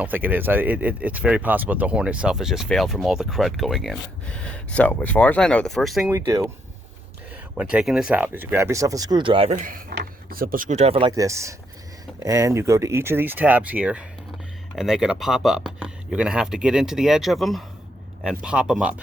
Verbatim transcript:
I don't think it is. I, it, it, it's very possible that the horn itself has just failed from all the crud going in. So, as far as I know, the first thing we do when taking this out is you grab yourself a screwdriver, simple screwdriver like this, and you go to each of these tabs here, and they're going to pop up. You're going to have to get into the edge of them and pop them up.